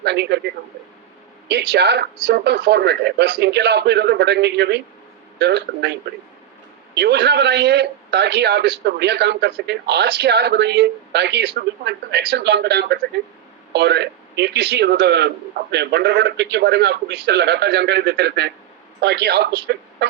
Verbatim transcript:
Planning करके काम करें। ये चार सिंपल फॉर्मेट है, बस इनके अलावा आपको इधर उधर भटकने की भी जरूरत नहीं पड़ेगी। योजना बनाइए ताकि आप इस पर बढ़िया काम कर सकें, आज के आज बनाइए ताकि इस पर बिल्कुल एक्शन प्लान पर काम कर सकें। और ये किसी मतलब अपने वंडर वंडर पिक के बारे में आपको किसी तरह लगातार जानकारी देते रहते हैं ताकि आप उस पर